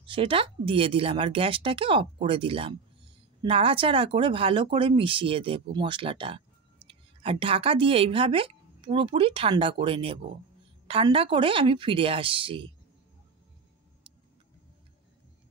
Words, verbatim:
সেটা দিয়ে দিলাম আর গ্যাসটাকে অফ করে দিলাম। নাড়াচাড়া করে ভালো করে মিশিয়ে দেব মশলাটা আর ঢাকা দিয়ে এইভাবে পুরোপুরি ঠান্ডা করে নেব। ঠান্ডা করে আমি ফিরে আসছি।